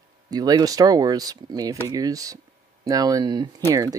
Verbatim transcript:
the LEGO Star Wars minifigures now in here. They